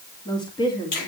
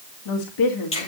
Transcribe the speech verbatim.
los bitterness.